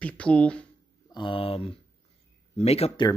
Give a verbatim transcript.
people um, make up their